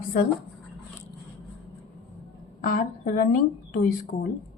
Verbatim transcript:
Marshall are running to school.